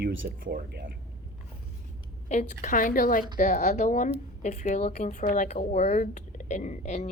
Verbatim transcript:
use it for again. It's kind of like the other one. If you're looking for like a word and and